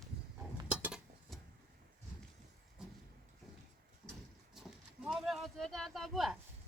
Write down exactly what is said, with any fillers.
Mau berapa juta tak buat?